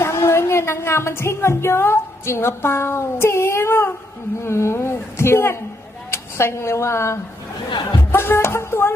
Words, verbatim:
จังเลยเนี่ยนางงามมันใช้เงินเยอะจริงหรือเปล่าจริงอ่ะเที่ยวเซ็งเลยว่ะมันเลยทั้งตัว